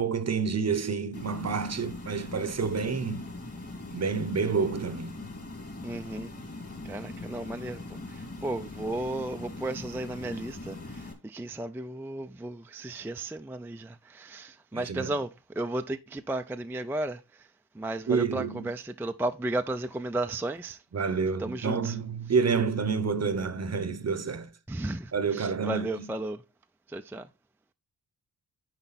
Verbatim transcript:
pouco entendi, assim, uma parte, mas pareceu bem, bem, bem louco também. Uhum. Caraca, não, maneiro, pô. Pô, vou, vou pôr essas aí na minha lista e quem sabe eu vou assistir essa semana aí já. Mas, Entendeu? Pezão, eu vou ter que ir pra academia agora, mas valeu e... pela conversa e pelo papo, obrigado pelas recomendações. Valeu. Tamo então, junto. Iremos, também vou treinar, isso deu certo. Valeu, cara. Valeu, falou. Tchau, tchau.